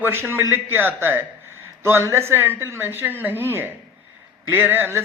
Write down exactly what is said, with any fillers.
version में लिख के आता है, तो अनलेस एंड अनटिल मेंशन नहीं है, क्लियर है, अनलेस